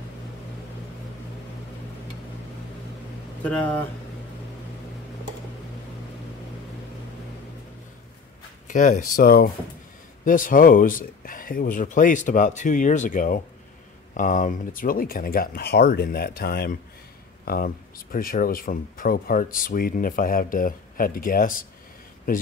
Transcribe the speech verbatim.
Ta-da! Okay, so this hose, it was replaced about two years ago, um, and it's really kind of gotten hard in that time. Um, I'm pretty sure it was from Pro Parts Sweden, if I have to had to guess.